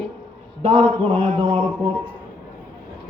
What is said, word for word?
দাঁড় করায় দেওয়ার পর